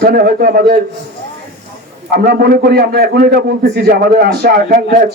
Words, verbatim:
এখানে হয়তো আমাদের আমরা মনে করি আমরা এখন এটা বলতেছি যে আমাদের আশা আকাঙ্ক্ষা